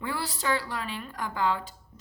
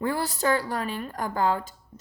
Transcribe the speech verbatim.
we will start learning about